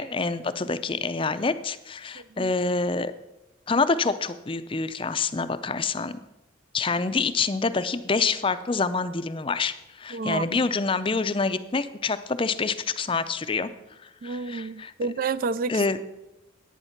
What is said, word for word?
en batıdaki eyalet. Ee, Kanada çok çok büyük bir ülke aslına bakarsan. Kendi içinde dahi beş farklı zaman dilimi var. Yani bir ucundan bir ucuna gitmek uçakla beş beş buçuk saat sürüyor. Hmm. Burada en fazla ikisi. Ee,